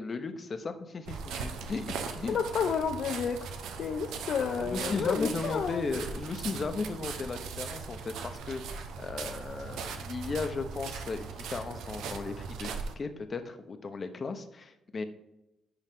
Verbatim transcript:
Le luxe, c'est ça? On n'a pas vraiment de luxe. C'est juste. Euh... Je me suis jamais demandé, je me suis jamais demandé la différence en fait, parce que euh, il y a, je pense, une différence dans, dans les prix de tickets peut-être ou dans les classes, mais